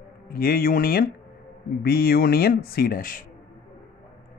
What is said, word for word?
A union B union C dash.